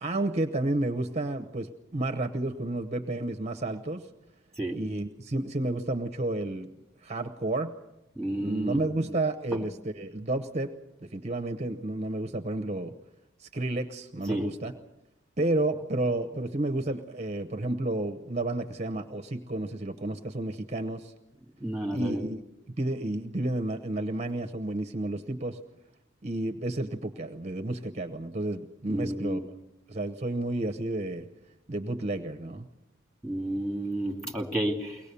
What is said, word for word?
aunque también me gusta pues más rápidos con unos B P Ms más altos Sí. y sí, sí me gusta mucho el hardcore. No me Mm, gusta el, este, el dubstep, definitivamente no, no me gusta, por ejemplo, Skrillex, no me sí. gusta, pero, pero, pero sí me gusta, eh, por ejemplo, una banda que se llama Hocico, no sé si lo conozcas, son mexicanos No, no sabía. y, y pide- y viven en, en Alemania, son buenísimos los tipos y es el tipo que, de, de música que hago, ¿no? Entonces Mm, mezclo, o sea, soy muy así de, de bootlegger, ¿no? mm, ok.